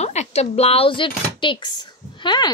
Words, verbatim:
একটা ব্লাউজের টেক্স, হ্যাঁ